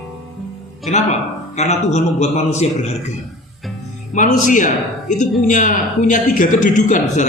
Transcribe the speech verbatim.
Kenapa? Karena Tuhan membuat manusia berharga. Manusia itu punya punya tiga kedudukan, saudara.